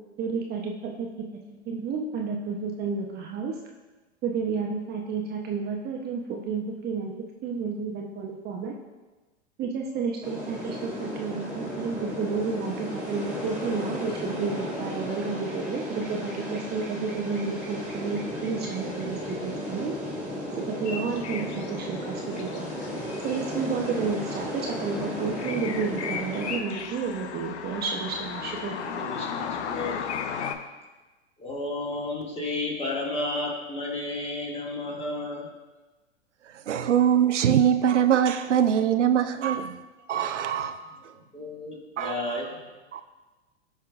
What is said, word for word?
Really excited for every session with you under Susan Yoga House. Today we are reciting chapter number thirteen, fourteen, fifteen, and sixteen in lead and follow format. We just finished the recitation of chapter number thirteen. If you really want to chapter number fourteen now, which will be with by one video, because I requesting everything in the community, please join the listening so that we all can establish focus together. So let's move on to the next chapter. Chapter number fourteen will be with by nineteen ninety overview for Shri Shri Om Shri Paramatmane Namaha. Om Shri Paramatmane Namaha.